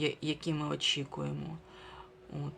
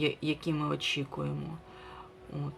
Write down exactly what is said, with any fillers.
які ми очікуємо. От.